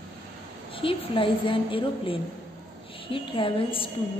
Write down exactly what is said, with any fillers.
He flies an aeroplane. He travels to